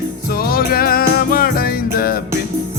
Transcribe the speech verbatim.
சோகமடைந்த பின்